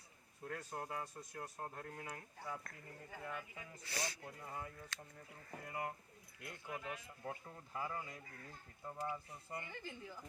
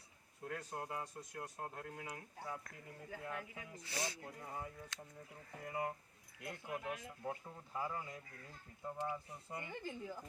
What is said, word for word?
सुरेशोदासस्य सधर्मिणां प्राप्तिनिमित्तार्थं स्वपरिहाय सम्यक् रूपेण एकदश बटुधारणे विनिपितवाससं